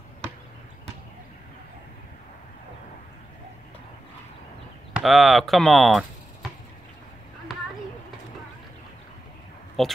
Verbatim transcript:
Oh, come on.